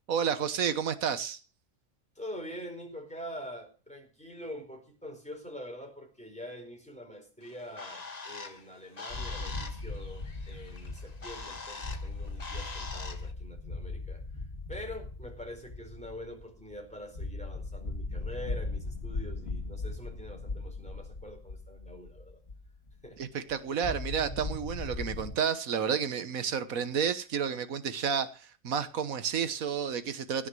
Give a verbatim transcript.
Hola José, ¿cómo estás? Todo bien, Nico, acá tranquilo, un poquito ansioso, la verdad, porque ya inicio una maestría en Alemania, la inicio en septiembre, entonces tengo mis días contados aquí en Latinoamérica. Pero me parece que es una buena oportunidad para seguir avanzando en mi carrera, en mis estudios, y no sé, eso me tiene bastante emocionado, más acuerdo cuando estaba en la U, la verdad. Espectacular, mirá, está muy bueno lo que me contás, la verdad que me, me sorprendés, quiero que me cuentes ya más cómo es eso, de qué se trata